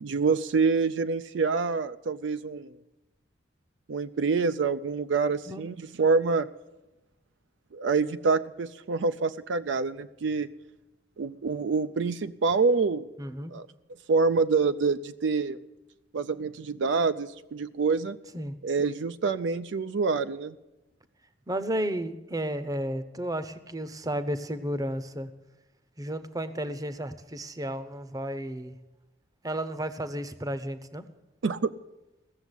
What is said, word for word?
de você gerenciar talvez um, uma empresa, algum lugar assim, de forma a evitar que o pessoal faça cagada, né? Porque o, o, o principal uhum. forma da, da, de ter vazamento de dados, esse tipo de coisa, sim, é sim. justamente o usuário, né? Mas aí, é, é, tu acha que o cibersegurança, junto com a inteligência artificial, não vai... ela não vai fazer isso pra gente, não?